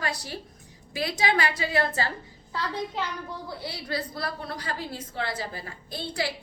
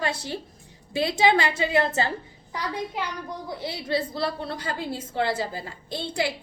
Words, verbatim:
পাশাপাশি better material চান তাদেরকে আমি বলবো এই ড্রেসগুলো কোনোভাবেই মিস করা যাবে না। এই টাইপ